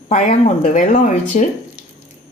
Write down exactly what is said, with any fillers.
പഴം കൊണ്ട് വെള്ളം ഒഴിച്ച്